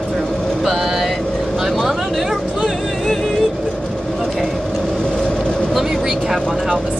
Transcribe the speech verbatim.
But I'm on an airplane. Okay, let me recap on how this